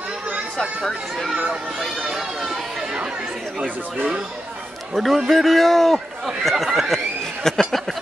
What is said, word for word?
Oh, is this video? We're doing video!